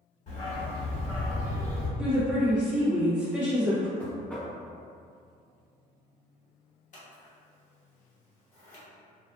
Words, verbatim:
Through the pretty seaweeds, fishes are...